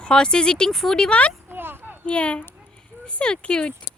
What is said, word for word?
Horse is eating food, Ivan? Yeah. Yeah. So cute.